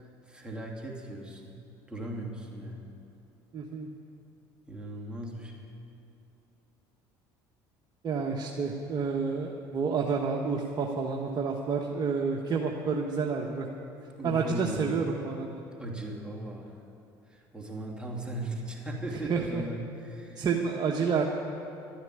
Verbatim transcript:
Felaket yiyorsun. Duramıyorsun yani. Hı hı. İnanılmaz bir şey. Ya işte eee, bu Adana, Urfa falan o taraflar eee kebapları güzel ayrı. Ben acı da seviyorum bu arada. Acı baba. O zaman tam senlik yani. Senin acıyla aran.